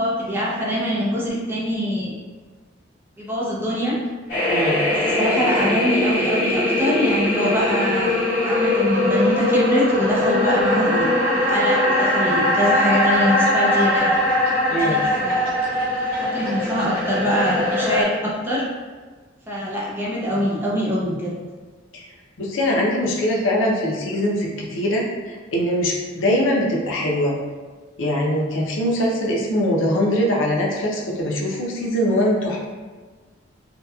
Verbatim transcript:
بالضبط، دي عارفة دايمًا إن الجزء التاني بيبوّظ الدنيا، بس الصراحة لأ عجبني أوي، أوي أكتر، يعني اللي هو بقى حبِّت إن البنوتة كبرت ودخل بقى معاها القلق ودخل كذا حاجة تانية nostalgia كده، ف حَط من فيها أكتر بقى مشاعر أكتر، فلأ جامد أوي، أوي، أوي بجد. بُصّي، أنا عندي مشكلة فعلًا في الseasons الكتيرة، إن مش دايمًا بتبقى حلوة. يعني كان في مسلسل اسمه The hundred على Netflix كنت باشوفه season one تحفة.